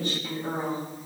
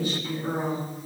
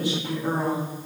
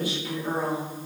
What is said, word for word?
Chicken Earl.